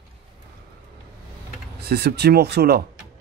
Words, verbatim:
C'est ce petit morceau là.